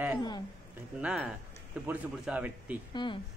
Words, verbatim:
எப்படின்னா இது புடிச்சு புடிச்சா வெட்டி